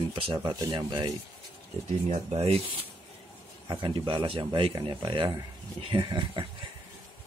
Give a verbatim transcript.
persahabatan yang baik. Jadi niat baik akan dibalas yang baik kan ya Pak ya.